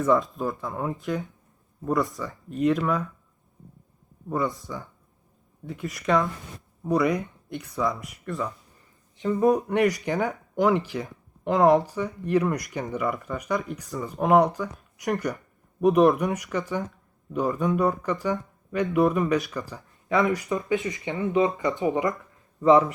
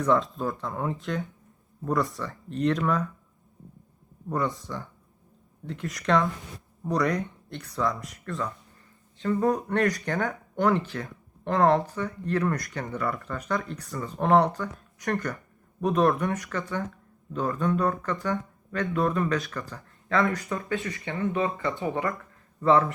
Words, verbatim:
sekiz artı dörtten on iki. Burası yirmi. Burası dik üçgen. Burayı x vermiş. Güzel. Şimdi bu ne üçgeni? on iki, on altı, yirmi üçgenidir arkadaşlar. X'imiz on altı. Çünkü bu dördün üç katı, dördün dört katı ve dördün beş katı. Yani üç, dört, beş üçgeninin dört katı olarak vermiş.